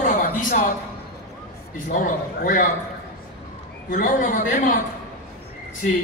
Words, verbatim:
laulavad isad, siis laulavad pojad. Kui laulavad emad, siis